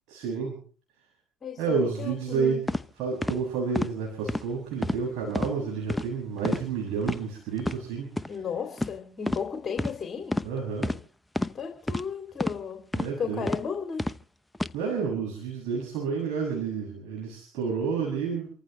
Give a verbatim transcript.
Sim. É isso É, aí os que eu vídeos aí, queria. fa- como eu falei, né, faz pouco que ele tem o canal, mas ele já tem mais de um milhão de inscritos, assim. Nossa, em pouco tempo assim? Aham. Tá doido. É, Então o cara é ele, bom, né? né, os vídeos dele são bem legais. Ele, ele estourou ali